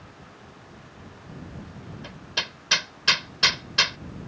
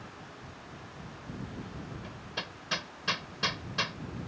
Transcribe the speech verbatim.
(no speech)